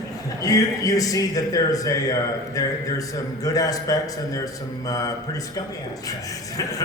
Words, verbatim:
You you see that there's a uh, there there's some good aspects and there's some uh, pretty scummy aspects.